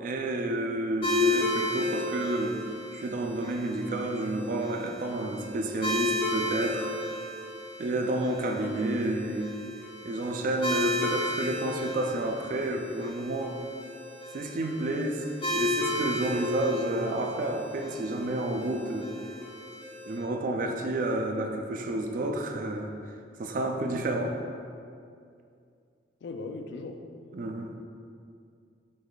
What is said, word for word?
Et euh, je dirais plutôt parce que je suis dans le domaine médical, je me vois étant un spécialiste peut-être, et dans mon cabinet, et, et j'enchaîne peut-être les consultations après. Pour le moment, c'est ce qui me plaît et c'est ce que j'envisage à faire après si jamais en route je me reconvertis vers quelque chose d'autre, ça sera un peu différent. Oui, bah oui, toujours. Mhm.